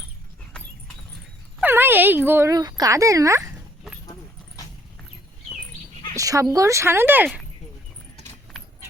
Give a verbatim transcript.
মা এই গরু কাদের মা? সব গরু সানুদের?